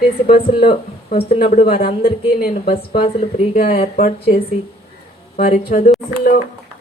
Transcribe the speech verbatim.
TC బస్సుల్లో వస్తున్నప్పుడు వారందరికీ నేను బస్ పాసులు ఫ్రీగా ఏర్పాటు చేసి వారి చదువుల్లో